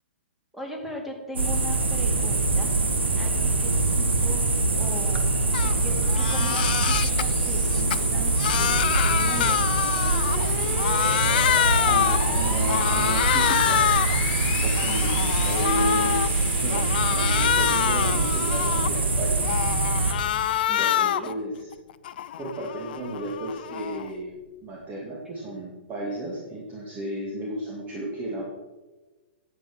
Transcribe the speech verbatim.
Oye, pero yo tengo una pregunta. ¿A ti qué tipo o qué, qué comidas típicas te gustan de Colombia? Como comidas muy típicas o como no sé, Definitivamente la bandeja paisa. Ya que pues por parte de mi familia pues eh, materna pues son paisas, entonces me gusta mucho lo que es la